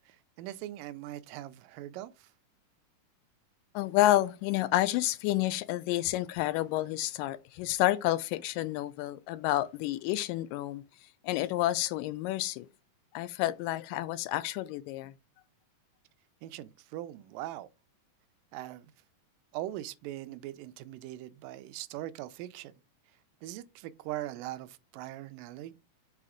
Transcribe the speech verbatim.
Anything I might have heard of? Oh, well, you know, I just finished this incredible histor- historical fiction novel about the ancient Rome, and it was so immersive. I felt like I was actually there. Ancient Rome, wow. I've always been a bit intimidated by historical fiction. Does it require a lot of prior knowledge?